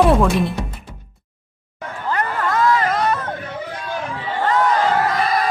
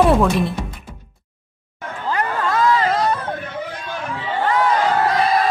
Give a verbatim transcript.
পড়িনি।